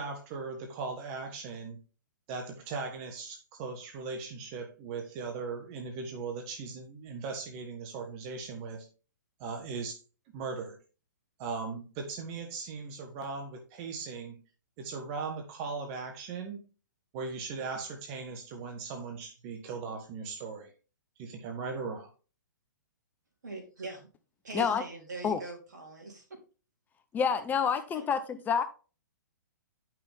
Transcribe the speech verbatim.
after the call to action that the protagonist's close relationship with the other individual that she's in, investigating this organization with uh, is murdered. Um, but to me, it seems around with pacing, it's around the call of action where you should ascertain as to when someone should be killed off in your story. Do you think I'm right or wrong? Right, yeah. Pain, no, I, pain. There you oh. go, Collins. Yeah, no, I think that's exact.